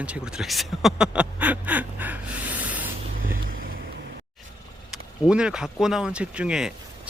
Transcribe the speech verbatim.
책으로 들어있어요. 네. 오늘 갖고 나온 책 중에